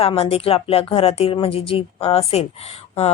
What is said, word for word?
सामान देखील आपल्या घरातील म्हणजे जी असेल